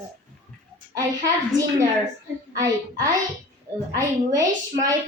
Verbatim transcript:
I have dinner. I I uh, I wish my